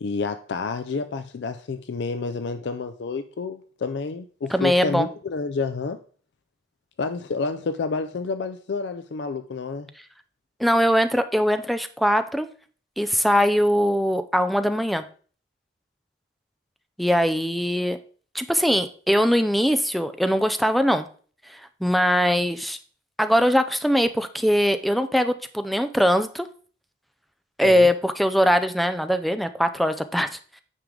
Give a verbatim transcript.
E à tarde, a partir das cinco e meia, mais ou menos, até umas oito, também o Também é fluxo é muito bom. grande. Aham. Lá no seu, lá no seu trabalho, você não trabalha esses horários, esse maluco, não, né? Não, eu entro, eu entro às quatro e saio à uma da manhã. E aí, tipo assim, eu no início eu não gostava não, mas agora eu já acostumei porque eu não pego tipo nenhum trânsito, é, Uhum. porque os horários, né, nada a ver, né, quatro horas da tarde.